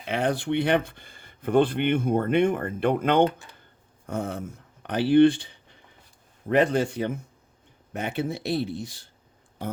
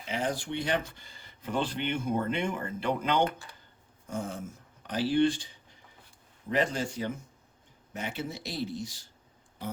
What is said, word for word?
as we have, for those of you who are new or don't know, um, I used red lithium back in the eighties